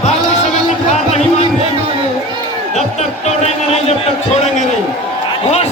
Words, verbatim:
नहीं मानते, जब तक तोड़ेंगे नहीं, जब तक छोड़ेंगे नहीं।